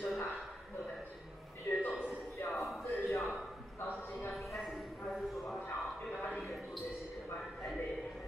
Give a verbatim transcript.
就打没有担心。我觉得这种事情需要真的需要老师尽量一开始他就说想要，因为他一个人做这些事，可能太累了。